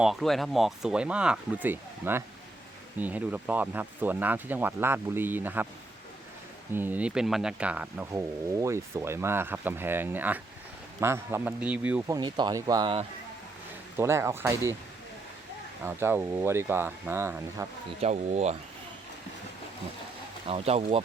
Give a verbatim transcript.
หมอกด้วยนะครับหมอกสวยมากดูสิเห็นไหมนี่ให้ดูรอบๆนะครับสวนน้ำที่จังหวัดราชบุรีนะครับนี่นี่เป็นบรรยากาศโอ้โหสวยมากครับกำแพงเนี่ยอ่ะมาเรามารีวิวพวกนี้ต่อดีกว่าตัวแรกเอาใครดีเอาเจ้าวัวดีกว่ามานะครับนี่เจ้าวัวเอาเจ้าวัว